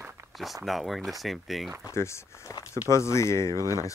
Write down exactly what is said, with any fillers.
just not wearing the same thing. There's supposedly a really nice